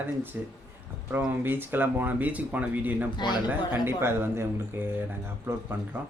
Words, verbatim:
இருந்துச்சு. அப்புறம் பீச்சுக்கெல்லாம் போனோம். பீச்சுக்கு போன வீடியோ இன்னும் போடலை. கண்டிப்பாக அது வந்து உங்களுக்கு நாங்கள் அப்லோட் பண்ணுறோம்.